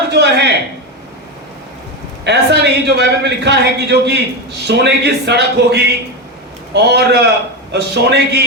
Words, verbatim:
जो है ऐसा नहीं जो बाइबल में लिखा है कि जो कि सोने की सड़क होगी और सोने की